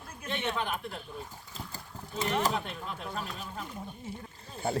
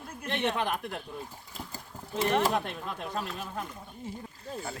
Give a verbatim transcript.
এই যে ফাদা হাতে ধর ওই এই মাথায় মাথায় সামনে সামনে খালি